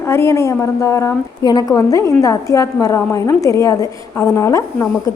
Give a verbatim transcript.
அரியணை அமர்ந்தாராம். எனக்கு வந்து இந்த அத்தியாத்ம ராமாயணம் தெரியாது, அதனால் நமக்கு